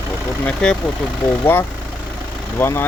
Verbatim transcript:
Тут не хепо, тут був ваг дванадцять.